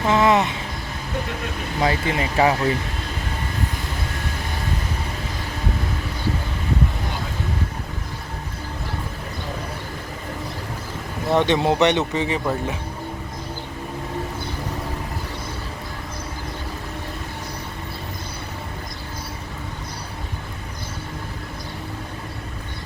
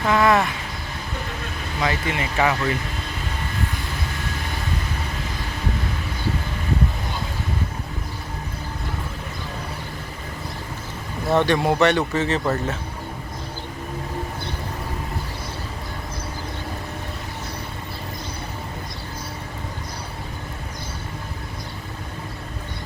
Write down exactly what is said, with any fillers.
हा माहिती नाही काय होईल. जाऊ दे, मोबाईल उपयोगी पडलं.